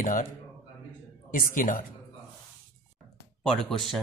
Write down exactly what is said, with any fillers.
Skinner. Skinner. পরের question,